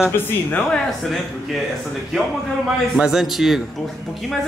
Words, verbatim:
Tipo assim, não essa, né? Porque essa daqui é o modelo mais... Mais antigo. Um pouquinho mais